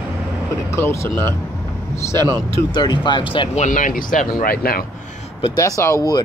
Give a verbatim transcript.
Put it close enough. Set on two thirty-five, set one ninety-seven right now. But that's all wood.